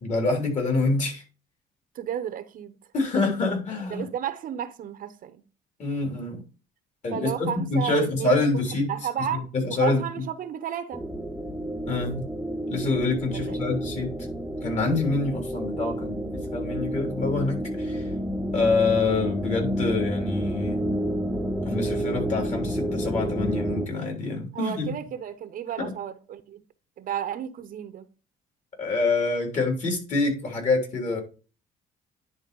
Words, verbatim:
ده لوحدك ولا انا وانتي؟ together اكيد. ده بس ده ماكسيمم ماكسيمم حاسه يعني. م-م. فاللي هو لسه أصلاً كنت خمسة شايف اسعار واتنين قول احنا الدوسيت، لسه كنت سبعة شايف اسعار وخلاص هعمل الدوسيت. شوبينج بتلاتة. اه لسه بقول لك كنت شايف اسعار فاهمني؟ الدوسيت. كان عندي منيو اصلا بتاعه، كان لسه كان منيو كده، كنت بابا هناك. آه بجد يعني هنصرف لنا بتاع خمسة ستة سبعة تمانية ممكن عادي يعني. هو كده كده كان ايه بقى الاسعار قولي؟ ده على انهي كوزين ده؟ آه كان في ستيك وحاجات كده.